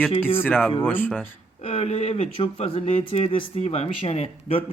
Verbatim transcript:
Yurt gitsin abi, boş ver. Öyle evet, çok fazla L T E desteği varmış yani dört